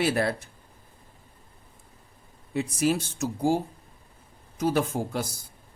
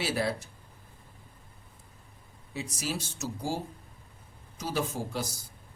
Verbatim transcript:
that it seems to go to the focus